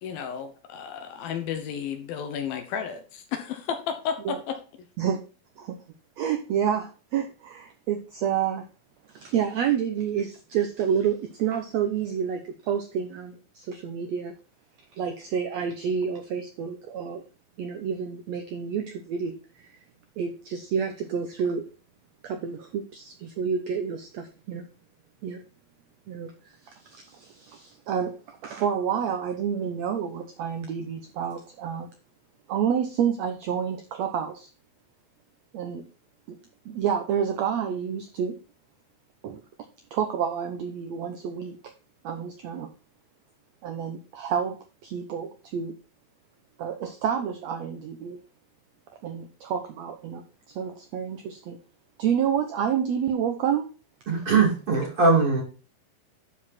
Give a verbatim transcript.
you know, uh, I'm busy building my credits. Yeah, it's uh, yeah, IMDb is just a little. It's not so easy like posting on social media, like say I G or Facebook or you know even making YouTube video. It just you have to go through a couple of hoops before you get your stuff. You know, yeah, you know. Um, for a while, I didn't even know what IMDb is about. Uh, only since I joined Clubhouse, and yeah, there's a guy who used to talk about IMDb once a week on his channel, and then help people to uh, establish IMDb and talk about, you know. So it's very interesting. Do you know what's IMDb, Wolfgang? um.